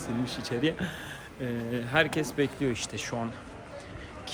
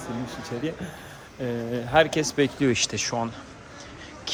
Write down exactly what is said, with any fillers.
Silmiş içeriye. Ee, herkes bekliyor işte şu an.